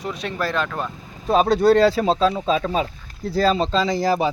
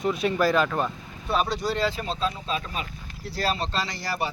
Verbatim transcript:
સુરસિંગભાઈ રાઠવા। તો આપણે જોઈ રહ્યા છે મકાનનો કાટમાળ કે જે આ મકાન અહીંયા